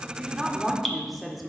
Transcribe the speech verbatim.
"I do not want to," said his